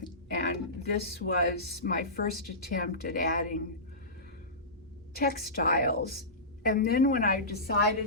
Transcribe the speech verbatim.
And this was my first attempt at adding textiles. And then when I decided